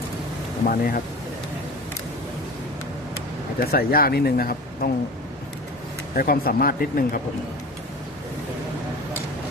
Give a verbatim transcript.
ประมาณนี้ครับอาจจะใส่ยากนิดนึงนะครับต้องใช้ความสามารถนิดนึงครับผม